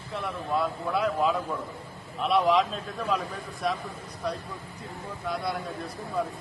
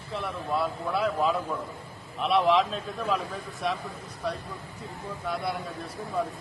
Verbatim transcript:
Colour కూడా వాడకూడదు. అలా వాడినట్టయితే వాళ్ళ మీద శాంపుల్ తీసి పైకి పంపించి రిపోర్ట్ ఆధారంగా చేసుకుని వారికి